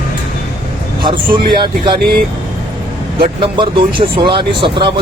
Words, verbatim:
हर्सुल या ठिकाणी गट नंबर दोनशे सोळा आणि सतरा